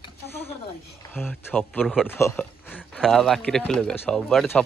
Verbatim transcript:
छपर कर दो हाँ बाकी रख लो सब